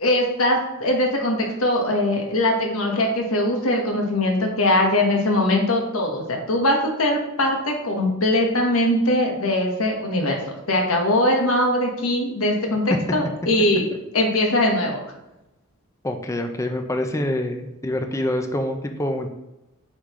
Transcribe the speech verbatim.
estás en ese contexto, eh, la tecnología que se use, el conocimiento que haya en ese momento, todo. O sea, tú vas a ser parte completamente de ese universo. Se acabó el Mao de aquí, de este contexto, y empieza de nuevo. Ok, ok, me parece divertido. Es como un tipo